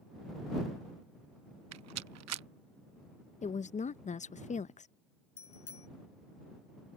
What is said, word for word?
It was not thus with Felix.